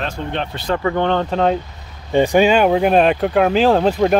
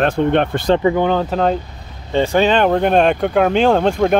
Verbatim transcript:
That's what we got for supper going on tonight. Uh, so anyhow, we're gonna cook our meal, and once we're done